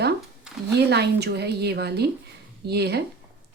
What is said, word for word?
ये लाइन जो है ये वाली ये है